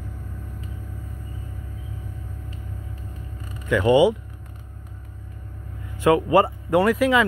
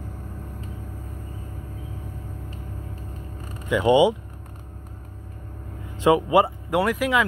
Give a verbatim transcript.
Okay, hold. So what, the only thing I'm